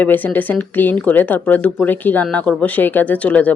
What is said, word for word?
Basin টেসিন clean করে তারপরে দুপুরে কি রান্না করব সেই কাজে চলে যাব।